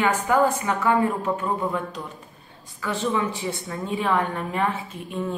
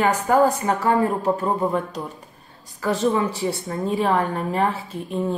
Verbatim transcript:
Осталось на камеру попробовать торт. Скажу вам честно, нереально мягкий и не